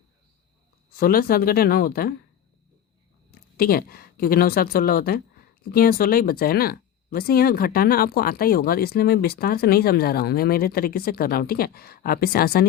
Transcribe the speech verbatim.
सोलह सात घटे नौ होता है, ठीक है, क्योंकि नौ सात सोलह होता है, क्योंकि यहाँ सोलह ही बचा है ना। वैसे यहाँ घटाना आपको आता ही होगा, इसलिए मैं विस्तार से नहीं समझा रहा हूँ, मैं मेरे तरीके से कर रहा हूँ, ठीक है। आप इसे आसानी